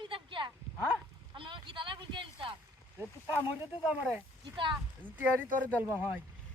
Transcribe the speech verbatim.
নিতাম কি হ্যাঁ আমরা কি তালা কোন নিতাম এ তুই কাম হইতে তুই কামরে কিতা টিয়ারি তোরে দেলবা হয়